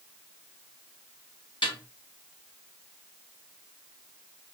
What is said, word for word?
(no speech)